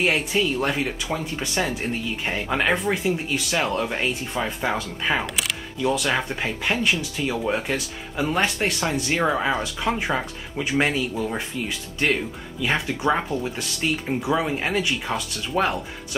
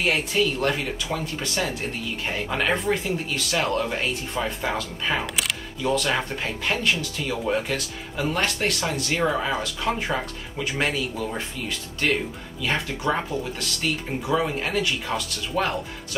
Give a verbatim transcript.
V A T levied at twenty percent in the U K on everything that you sell over eighty-five thousand pounds. You also have to pay pensions to your workers unless they sign zero hours contracts, which many will refuse to do. You have to grapple with the steep and growing energy costs as well. So